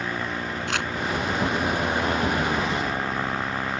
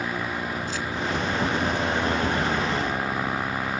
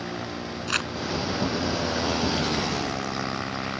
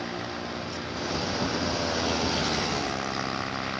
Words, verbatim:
(no speech)